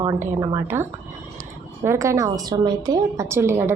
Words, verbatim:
బాగుంటాయి అన్నమాట. ఎవరికైనా అవసరమైతే పచ్చి ఉల్లిగడ్డ